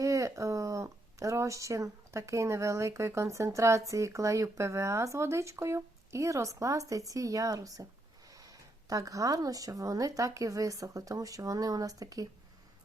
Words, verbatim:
І е, розчин такий невеликої концентрації клею пе ве а з водичкою і розкласти ці яруси. Так гарно, щоб вони так і висохли, тому що вони у нас такі